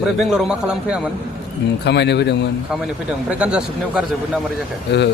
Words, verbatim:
ओमफ्राय बेंगलराव मा खालामफैयामोन? खामायनो फैदोंमोन। खामायनो फैदों ओमफ्राय गान्जा सोबनायाव गारजोबो ना मारै जाखो?